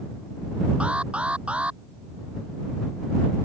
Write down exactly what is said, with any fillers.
(no speech)